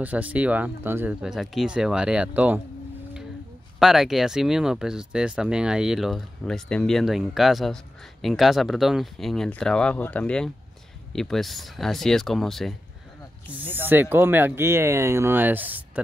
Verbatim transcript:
Pues así va, entonces pues aquí se varía todo. Para que así mismo pues ustedes también ahí lo, lo estén viendo en casas, en casa, perdón, en el trabajo también. Y pues así es como se, se come aquí en nuestra